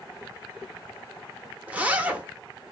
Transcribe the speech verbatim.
(no speech)